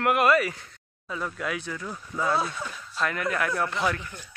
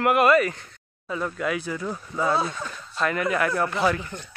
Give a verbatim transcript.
मगाऊ है। हेलो गाइजहरु, ल हामी फाइनली हामी अब फर्क